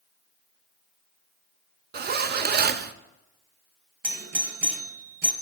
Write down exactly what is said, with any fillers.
(no speech)